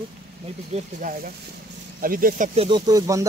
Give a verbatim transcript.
नहीं तो वेस्ट जाएगा। अभी देख सकते हैं दोस्तों, एक बंदा